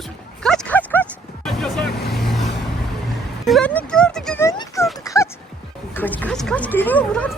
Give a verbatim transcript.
Kaç kaç kaç. Güvenlik gördü güvenlik gördü kaç. Kaç kaç kaç geliyor Murat.